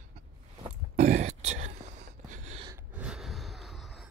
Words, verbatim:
Evet.